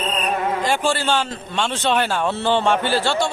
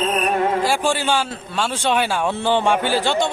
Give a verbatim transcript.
এ পরিমাণ মানুষও হয় না। অন্য মাহফিলে যত